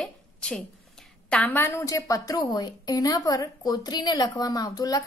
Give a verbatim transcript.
છે. તાંબાનું જે પતરું હોય એના પર કોતરીને લખવામાં આવતું લખાણ